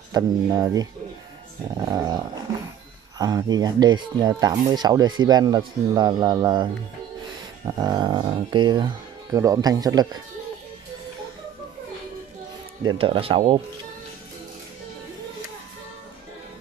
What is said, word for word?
tần uh, gì uh, à, thì đề tám mươi sáu decibel là là là, là uh, cái cường độ âm thanh xuất lực. Điện trở là sáu ôm.